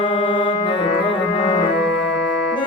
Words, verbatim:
(no speech)